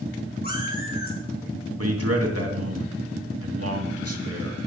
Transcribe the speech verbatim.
But he dreaded that moment in long despair.